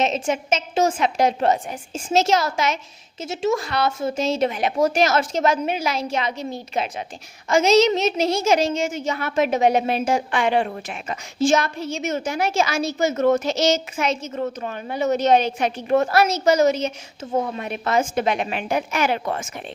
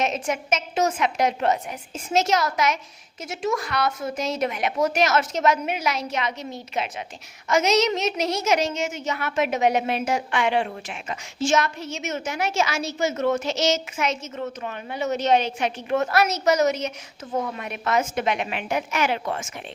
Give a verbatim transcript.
It's a टेक्टोसेप्टर process. इसमें क्या होता है कि जो टू हाफ्स होते हैं ये डेवलप होते हैं और उसके बाद मिड लाइन के आगे मीट कर जाते हैं। अगर ये मीट नहीं करेंगे तो यहाँ पर डेवलपमेंटल एरर हो जाएगा। या फिर ये भी होता है ना कि अनइक्वल ग्रोथ है, एक साइड की ग्रोथ नॉर्मल हो रही है और एक साइड की ग्रोथ अनइक्वल हो रही है, तो वो हमारे पास डेवलपमेंटल एरर कॉज करेगा।